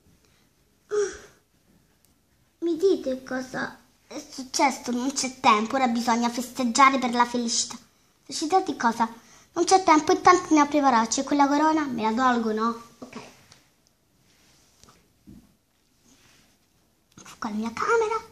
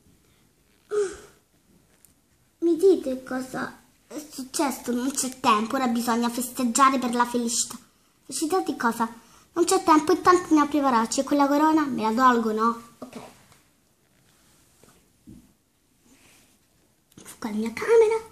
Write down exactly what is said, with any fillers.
Mi dite cosa è successo? Non c'è tempo, ora bisogna festeggiare per la felicità. Felicità di cosa? Non c'è tempo, intanto ne apro i varacci e quella corona me la tolgo, no? Ok. Qua la mia camera.